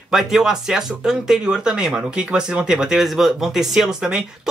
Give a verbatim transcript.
Vai ter o acesso anterior também, mano. O que que vocês vão ter? Vocês vão ter selos também?